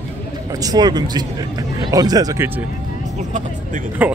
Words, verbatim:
아, 추월 금지. 언제 적혀있지? 추월 하다 그때거든.